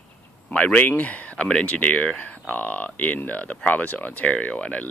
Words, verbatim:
My ring, I'm an engineer uh, in uh, the province of Ontario, and I